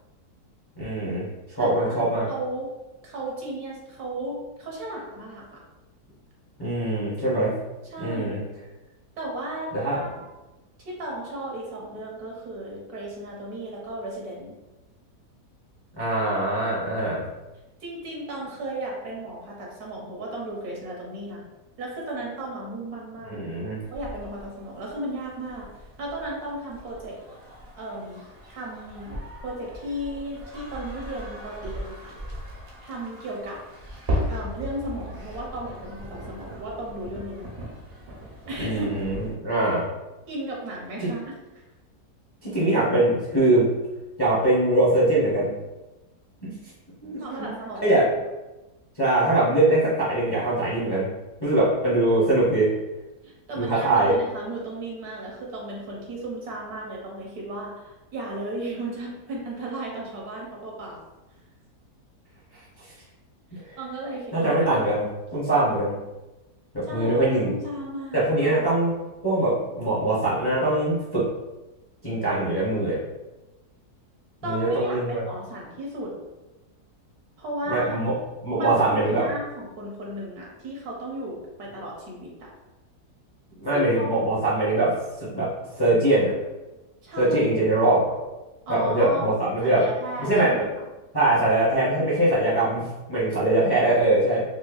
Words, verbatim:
อืมชอบมากชอบมากเขาเขาจีเนียสเขาเขาฉลาดมากอะอืมใช่ไหมใช่อืมแต่ว่าแต่ถ้าที่ตองชอบอีกสองเรื่องก็คือ Grey's Anatomy แล้วก็ Resident อ่าอ่าจริงๆตองเคยอยากเป็นหมอผ่าตัดสมองเพราะว่าต้องดู Grey's Anatomy นะแล้วคือตอนนั้นตองอะมุ่งมั่นมาอืกมว่าอยากเป็นหมอผ่าตัดสมองแล้วคือมันยากมากแล้วตอนนั้นต้องทำโปรเจกต์เอ่อทำโปรเจกต์ที่ที่ตอนนี้เรียนอยู่เกาหลีทำเกี่ยวกับเอ่อเรื่องสมองเพราะว่าตองอยากเป็นหมอผ่าตัดสมองเพราะว่าตองดูเรื่องนี้มาอืมอ่าอินกับหนังไหมที่คะที่จริงที่อยากเป็นคืออยากเป็น neurosurgeon เหมือนกันหมอผ่าตัดสมองไอ้อะใช่ถ้าแบบเลือกได้สักสายหนึ่งอยากทำสายนี้เหมือนกันรู้สึกแบบมันดูสนุกดีแต่มันยากดูท้าทายเลยนะคะหนูต้องนิ่งมากแล้วคือตองเป็นคนที่ซุ่มซ่ามมากเลยตองเลยคิดว่าอย่าเลยมันจะเป็นอันตรายต่อชาวบ้านเขาเปล่าๆตองก็เลยคิดน่าจะว่าไม่ต่างกันซุ่มซ่ามเหมือนกันแบบใช่มือไม่ค่อยนิ่งซุ่มซ่ามมากแต่พวกนี้นะต้องพวกแบบหมอหมอสัตว์นะต้องฝึกจริงจังอยู่แล้วมืออะมือจะต้องต้องไม่อยากนิ่งด้วยเป็นหมอสันที่สุด เพราะว่าแบบหมอหมอสัมันเป็นตว์เป็นแบบ ใบหน้าของคนคนหนึ่งอะที่เขาต้องอยู่ไปตลอดชีวิตอะไม่หมายถึงซึ่งเราหมอหมอสัตว์หมายถึงแบบแบบเซอร์เจียนใช่เซอร์เจียน in general อ๋อแบบมันจะหมอสัตว์มันจะแบบศัลยแพไม่ใช่แบบทย์ถ้าศัลยแพทย์ไม่ใช่ไม่ใช่ศัลยกรรมหมายถึงศัลยแพทย์เออใช่